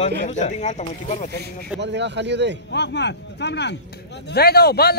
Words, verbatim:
Tinggal tama tipar baca tinggal. Baru jaga kali deh. Ahmad, Kamran. Zaido, bal